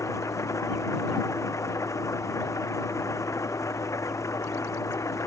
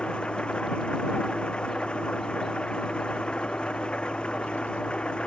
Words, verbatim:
(no speech)